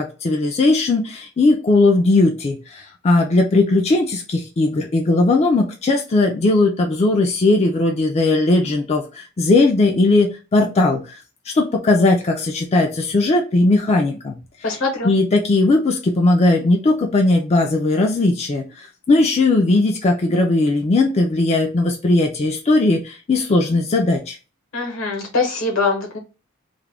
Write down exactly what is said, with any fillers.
Civilization и Call of Duty. А для приключенческих игр и головоломок часто делают обзоры серий вроде The Legend of Zelda или Portal, чтобы показать, как сочетаются сюжет и механика. Посмотрю. И такие выпуски помогают не только понять базовые различия, но еще и увидеть, как игровые элементы влияют на восприятие истории и сложность задач. Мгм. Спасибо. Вот